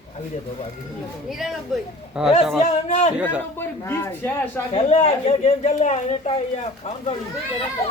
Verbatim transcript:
নিরানব্বই। হ্যাঁ ঠিক আছে। নিরানব্বই বিশ শেষ আগে খেলা গেম খেলা এটা ইয়া ফাউন্ড করি